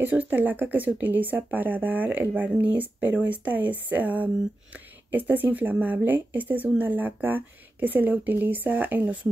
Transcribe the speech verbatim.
Eso es la laca que se utiliza para dar el barniz, pero esta es, um, esta es inflamable. Esta es una laca que se le utiliza en los